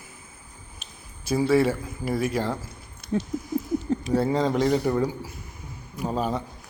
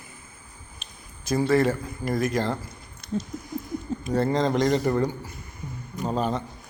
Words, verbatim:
ചിന്തയിൽ ഇങ്ങനെ ഇരിക്കുകയാണ്. ഇതെങ്ങനെ വെളിയിലിട്ട് വിടും എന്നുള്ളതാണ്